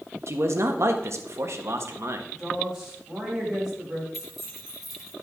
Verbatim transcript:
She was not like this before she lost her mind. Jaws, line against the ribs.